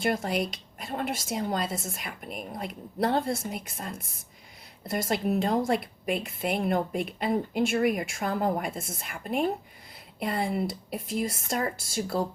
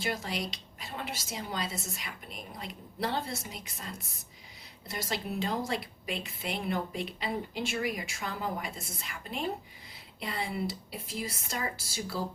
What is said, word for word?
You're like, I don't understand why this is happening. Like, none of this makes sense. There's like no like big thing, no big injury or trauma why this is happening. And if you start to go